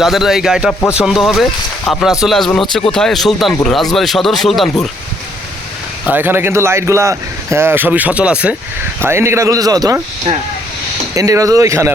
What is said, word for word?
যাদের এই গাড়িটা পছন্দ হবে আপনারা চলে আসবেন হচ্ছে কোথায়, সুলতানপুর, রাজবাড়ী সদর সুলতানপুর। আর এখানে কিন্তু লাইটগুলা সবই সচল আছে, আর ইন্ডিকেটারগুলো চলে তো না, হ্যাঁ ইন্ডিকেটার তো ওইখানে।